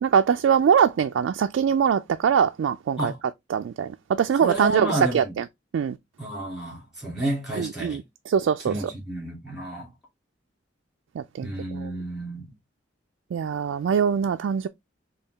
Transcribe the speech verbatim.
なんか私はもらってんかな、先にもらったから、まあ今回あ、買ったみたいな。私の方が誕生日それはまあでも、先やってん。うん。ああ、そうね、返しうんうん。たいそうそうそうそう。気持ちになるのかな。やってうーんけど。ん。いやー、迷うな、誕生日。